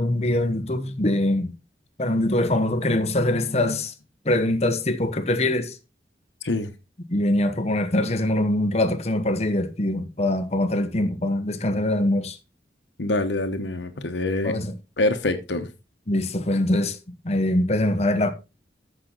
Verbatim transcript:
un video en YouTube de, bueno, un youtuber famoso que le gusta hacer estas preguntas tipo ¿qué prefieres? Sí, Y venía a proponerte a ver si hacemos un rato que se me parece divertido para matar el tiempo, para descansar el almuerzo. dale, dale, me, me parece Parece. perfecto. Listo, pues entonces eh, empecemos a ver la